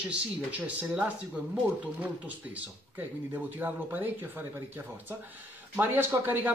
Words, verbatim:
eccessive, cioè se l'elastico è molto molto steso, ok? Quindi devo tirarlo parecchio e fare parecchia forza, ma riesco a caricarlo